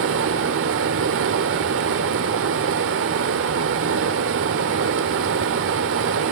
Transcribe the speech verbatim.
(no speech)